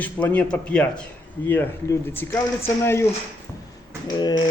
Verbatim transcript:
Планета п'ять. Є люди цікавляться нею.